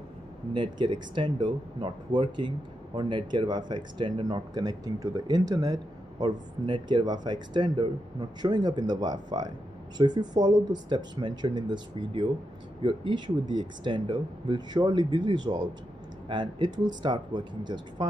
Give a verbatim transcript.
Netgear extender not working, or Netgear Wi-Fi extender not connecting to the internet, or Netgear Wi-Fi extender not showing up in the Wi-Fi. So if you follow the steps mentioned in this video, your issue with the extender will surely be resolved and it will start working just fine.